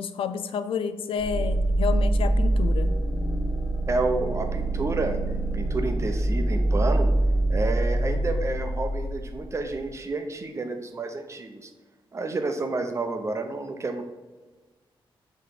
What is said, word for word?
Os hobbies favoritos é realmente a pintura. É o, a pintura, pintura em tecido, em pano, é, ainda é um hobby ainda de muita gente antiga, né, dos mais antigos. A geração mais nova agora não, não quer muito